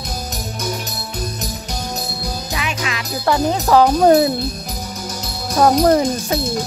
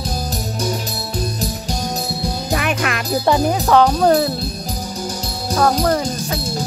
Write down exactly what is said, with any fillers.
ได้ขาดอยู่ตอนนี้สองหมื่นสองหมื่นสี่